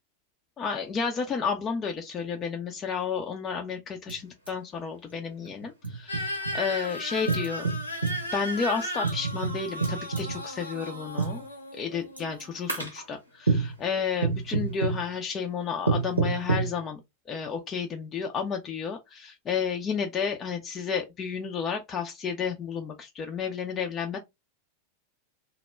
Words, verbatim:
A ya, zaten ablam da öyle söylüyor benim. Mesela o onlar Amerika'ya taşındıktan sonra oldu benim yeğenim. Eee, şey diyor, "Ben" diyor, "asla pişman değilim. Tabii ki de çok seviyorum onu." Eee, de yani çocuğu sonuçta. Eee, bütün diyor, "he her şeyimi ona adamaya her zaman, eee, okay'dim." diyor ama diyor, eee, "Yine de, hani, size büyüğünüz olarak tavsiyede bulunmak istiyorum. Evlenir evlenmez"